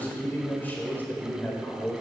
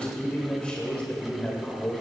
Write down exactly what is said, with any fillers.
This meeting link shows that we have called